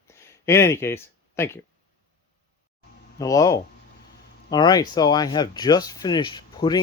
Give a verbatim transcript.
In any case, thank you. Hello. All right, so I have just finished putting